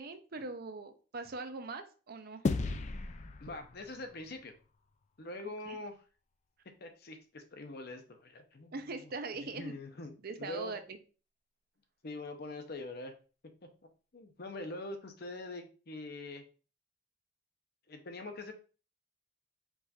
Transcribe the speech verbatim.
Pero, ¿pasó algo más o no? Va, ese es el principio. Luego... sí, es que estoy molesto, ya. Está bien, desahógate. Sí, me voy a poner hasta a llorar. No, hombre, luego sucede de que eh, teníamos que hacer